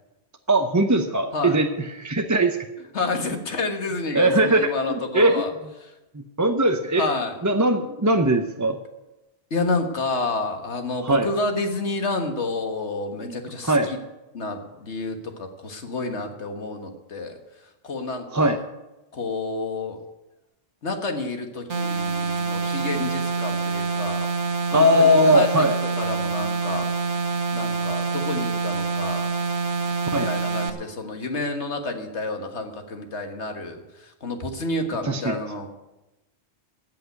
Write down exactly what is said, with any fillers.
あ、本当ですか？はい、え、絶対ですか？はい、絶対にディズニーがおすすめ、今のところは。本当ですか？え、はい。な、なん、なんでですか？いや、なんか、あの、はい。僕がディズニーランドをめちゃくちゃ好きはい。な理由とか、こう、すごいなって思うのって、こう、なんはい。か、こう、中にいる時の非現実感っていうか、あ本当に帰あ、ってきてはからもなんか、なんか、どこに行ったのか、い。はい。みたいな感じで、その夢の中にいたような感覚みたいになる、この没入感みたいな確かに。の